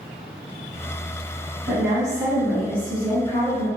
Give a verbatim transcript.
But now suddenly, as Suzanne probably